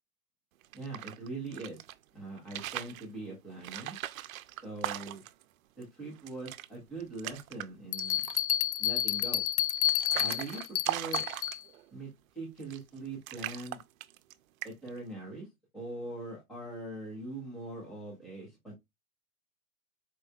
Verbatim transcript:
Yeah, it really is. Uh, I tend to be a planner, so the trip was a good lesson in letting go. Uh, do you prefer meticulously planned itineraries, or are you more of a